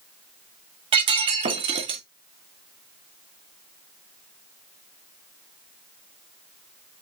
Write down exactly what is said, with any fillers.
(no speech)